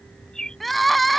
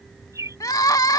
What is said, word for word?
(no speech)